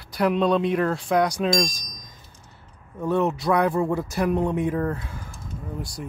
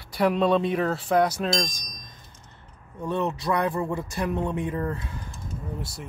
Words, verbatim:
ten millimeter fasteners, a little driver with a ten millimeter. Let me see.